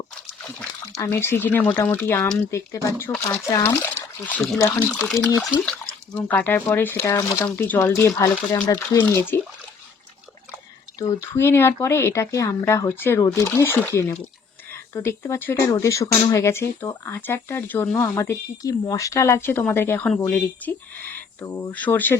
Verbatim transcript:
আমের সিজনে মোটামুটি আম দেখতে পাচ্ছ, কাঁচা আম। তো সেগুলো এখন কেটে নিয়েছি এবং কাটার পরে সেটা মোটামুটি জল দিয়ে ভালো করে আমরা ধুয়ে নিয়েছি। তো ধুয়ে নেওয়ার পরে এটাকে আমরা হচ্ছে রোদে দিয়ে শুকিয়ে নেব। তো দেখতে পাচ্ছ এটা রোদে শুকানো হয়ে গেছে। তো আচারটার জন্য আমাদের কি কি মশলা লাগছে তোমাদেরকে এখন বলে দিচ্ছি। তো সর্ষের